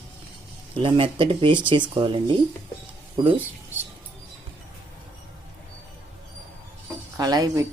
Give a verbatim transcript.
ఇలా మెత్తటి పేస్ట్ చేసుకోవాలండి. ఇప్పుడు కళాయి పెట్టి